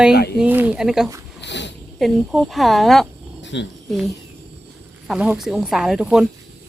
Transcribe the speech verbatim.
นี่อันนี้ก็เป็นผู้ผาแล้วนี่สามร้อยหกสิบองศาเลยทุกคน